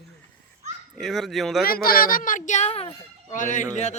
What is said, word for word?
ਇਹ ਫਿਰ ਜਿਉਂਦਾ ਕਿ ਮਰਿਆ? ਮਰ ਗਿਆ।